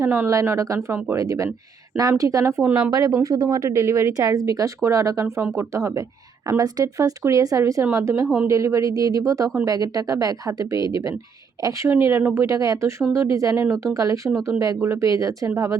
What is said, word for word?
এখানে online order confirm করে দিবেন। নাম, ঠিকানা, ফোন নাম্বার এবং শুধুমাত্র ডেলিভারি চার্জ বিকাশ করে অর্ডার কনফার্ম করতে হবে। আমরা স্টেটফাস্ট কুরিয়ার সার্ভিসের মাধ্যমে হোম ডেলিভারি দিয়ে দিব, তখন ব্যাগের টাকা ব্যাগ হাতে পেয়ে দিবেন। একশো নিরানব্বই টাকা এত সুন্দর ডিজাইনের নতুন কালেকশন নতুন ব্যাগগুলো পেয়ে যাচ্ছেন। ভাবা